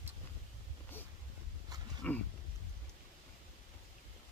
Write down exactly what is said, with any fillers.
(no speech)